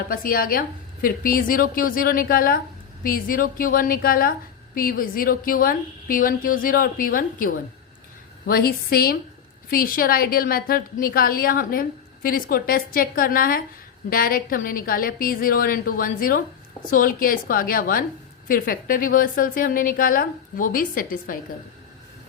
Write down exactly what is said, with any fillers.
पास ये आ गया। फिर पी ज़ीरो क्यू ज़ीरो निकाला, पी ज़ीरो क्यू वन निकाला, P zero Q one, P one Q zero और पी वन क्यू वन। वही सेम फिशर आइडियल मेथड निकाल लिया हमने। फिर इसको टेस्ट चेक करना है, डायरेक्ट हमने निकाला P zero one into one zero, solve किया, इसको आ गया वन। फिर फैक्टर रिवर्सल से हमने निकाला, वो भी सेटिस्फाई कर